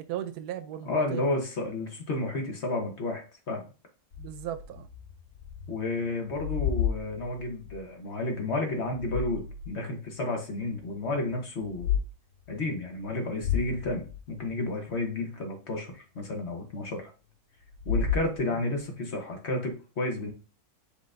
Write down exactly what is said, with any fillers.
جودة اللعب اه اللي هو والمنطقة. الص- الصوت المحيطي السبعة بنت واحد فاهم. بالظبط اه. وبرضو آه، ناوي اجيب آه، معالج المعالج اللي عندي باله داخل في سبع سنين، والمعالج نفسه قديم يعني، معالج اي اس تلاتة جيل تاني، ممكن نجيب اي خمسة جيل تلتاشر مثلا او اتناشر. والكارت يعني لسه فيه صحة، الكارت كويس جدا.